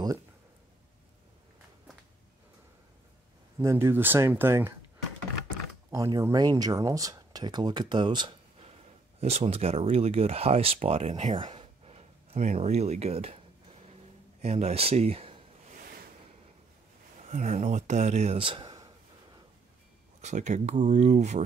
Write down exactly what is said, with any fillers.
And then do the same thing on your main journals. Take a look at those. This one's got a really good high spot in here. I mean, really good. And I see, I don't know what that is. Looks like a groove or